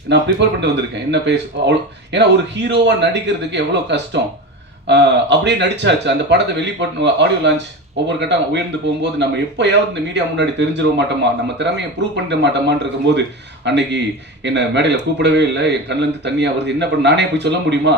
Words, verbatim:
நான் ப்ரிப்பேர் பண்ணிட்டு வந்திருக்கேன் என்ன பேச அவ்வளோ. ஏன்னா ஒரு ஹீரோவாக நடிக்கிறதுக்கு எவ்வளோ கஷ்டம். அப்படியே நடிச்சாச்சு. அந்த படத்தை வெளிப்பட்டு ஆடியோ லான்ச் ஒவ்வொரு கட்டம் உயர்ந்து போகும்போது நம்ம எப்போயாவது இந்த மீடியா முன்னாடி தெரிஞ்சிட மாட்டோமா, நம்ம திறமையை ப்ரூவ் பண்ணிட மாட்டோமான்னு இருக்கும்போது அன்னைக்கு என்னை மேடையில் கூப்பிடவே இல்லை. என் கண்ணிலேருந்து தண்ணியாக வருது. என்ன பண்ண நானே போய் சொல்ல முடியுமா?